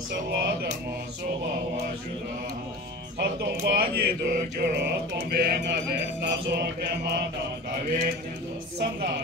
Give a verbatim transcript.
Sawadama Soba Wajuna Hatumwani do Jura Tombena Nazo Kemana David Sanga